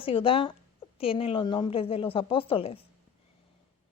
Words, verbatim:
ciudad tiene los nombres de los apóstoles.